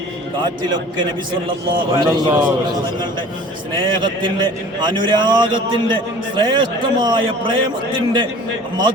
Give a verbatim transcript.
കാറ്റിലൊക്കെ നബി സല്ലല്ലാഹു അലൈഹി വസല്ലം തങ്ങളുടെ സ്നേഹത്തിന്റെ അനുരാഗത്തിന്റെ ശ്രേഷ്ഠമായ പ്രേമത്തിന്റെ